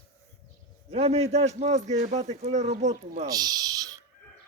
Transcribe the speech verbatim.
Вже мені йдеш мозги їбати, коли роботу мав.